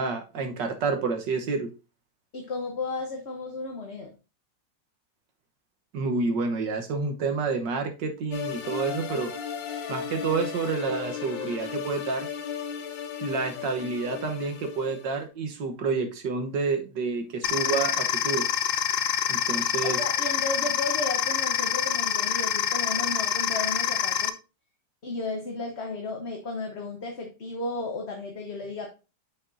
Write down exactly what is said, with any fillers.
a, a encartar, por así decirlo. ¿Y cómo puedo hacer famoso una moneda? Uy, bueno, ya eso es un tema de marketing y todo eso, pero más que todo es sobre la seguridad que puedes dar, la estabilidad también que puedes dar y su proyección de, de que suba a futuro. O Entonces, sea, y entonces yo puedo llegar como un centro comercial y decir como no, me voy a comprar unos zapatos y yo decirle al cajero, me, cuando me pregunte efectivo o tarjeta, yo le diga